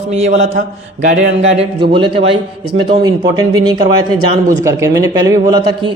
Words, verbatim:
में ये वाला था गाइडेड अनगाइडेड, जो बोले थे भाई इसमें तो हम इंपॉर्टेंट भी नहीं करवाए थे जानबूझ करके। मैंने पहले भी बोला था कि